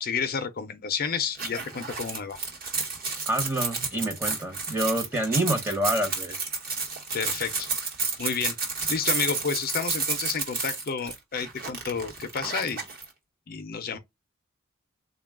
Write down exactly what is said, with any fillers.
seguir esas recomendaciones y ya te cuento cómo me va. Hazlo y me cuentas. Yo te animo a que lo hagas, de hecho. Perfecto. Muy bien. Listo, amigo. Pues estamos entonces en contacto. Ahí te cuento qué pasa y, y nos llama.